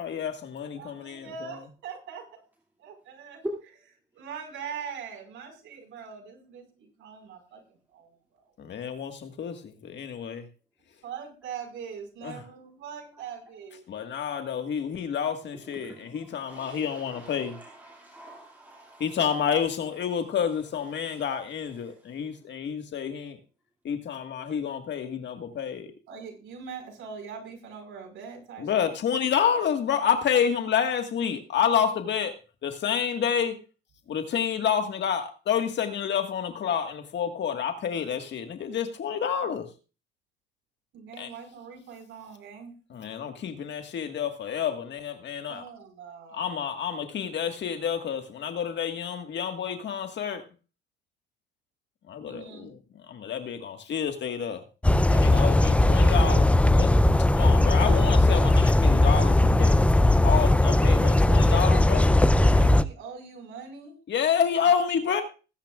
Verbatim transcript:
Oh, yeah, some money coming in. So. My bad. My shit, bro. This bitch keep calling my fucking phone, bro. Man wants some pussy. But anyway. Fuck that bitch. Never fuck that bitch. But nah, though. He he lost and shit. And he talking about he don't want to pay. He talking about it was some, it was cause of some man got injured. And he, and he say he he talking about he gonna pay. He never paid. Oh, you, you mad? So y'all beefing over a bet type Bro, twenty dollars, bro. I paid him last week. I lost the bet the same day. With the team lost, nigga, got thirty seconds left on the clock in the fourth quarter. I paid that shit, nigga, just twenty dollars. Gang, why some replays on, gang? Man, I'm keeping that shit there forever, nigga. Man, I, oh, no. I'm a, I'm gonna keep that shit there because when I go to that young young boy concert, when I go to, mm-hmm. I'm that bitch gonna still stay there. I want seven hundred fifty dollars. He owe you money? Yeah, he owe me, bro.